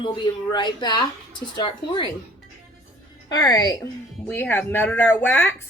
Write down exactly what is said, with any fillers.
We'll be right back to start pouring. All right, we have melted our wax.